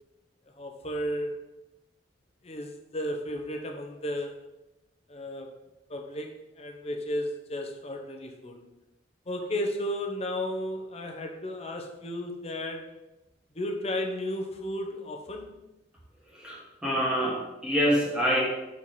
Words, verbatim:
offer is the favorite among the uh, public and which is just ordinary food. Okay, so now I had to ask you that do you try new food often? Uh, yes, I